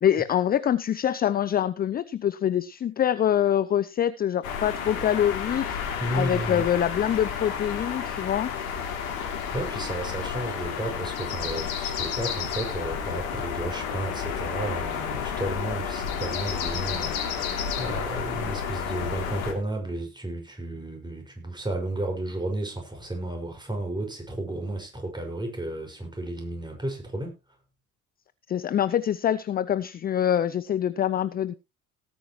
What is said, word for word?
Mais en vrai, quand tu cherches à manger un peu mieux, tu peux trouver des super, heu, recettes, genre pas trop caloriques, avec, Mmh. heu, de la blinde de protéines, tu vois? Ouais, puis ça ça change des pâtes parce que, enfin, heu, les pâtes, en fait, heu, par exemple les brioches pain et cetera, heu, tellement c'est tellement devenu, heu, une espèce de d'incontournable et tu tu tu bouffes ça à longueur de journée sans forcément avoir faim ou autre, c'est trop gourmand et c'est trop calorique, heu, si on peut l'éliminer un peu, c'est trop bien. C'est ça, mais en fait, c'est ça le truc. Moi, comme je suis, heu, j'essaye de perdre un peu de